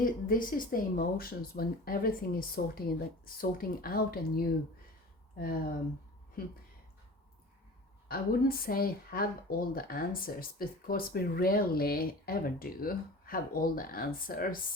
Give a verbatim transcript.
This is the emotions when everything is sorting like sorting out, and you um, I wouldn't say have all the answers, because we rarely ever do have all the answers.